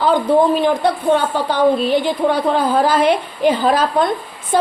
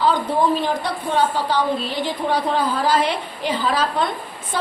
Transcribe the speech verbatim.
और दो मिनट तक थोड़ा पकाऊंगी। ये जो थोड़ा थोड़ा हरा है, ये हरापन सब